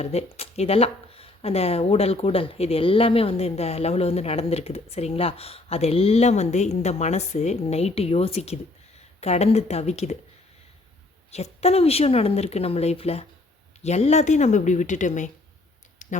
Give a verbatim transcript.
வருது. இதெல்லாம் அந்த ஊடல் கூடல் இது எல்லாமே வந்து இந்த லவ்வில் வந்து நடந்திருக்குது. சரிங்களா? அதெல்லாம் வந்து இந்த மனசு நைட்டு யோசிக்குது, கடந்து தவிக்குது. எத்தனை விஷயம் நடந்திருக்கு நம்ம லைஃப்பில், எல்லாத்தையும் நம்ம இப்படி விட்டுட்டோமே.